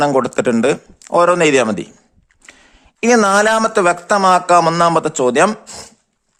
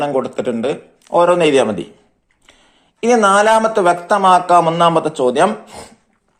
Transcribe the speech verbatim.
കൊടുത്തിട്ടുണ്ട്, ഓരോന്ന് എഴുതിയാൽ മതി. ഇനി നാലാമത്തെ വ്യക്തമാക്കാം ഒന്നാമത്തെ ചോദ്യം,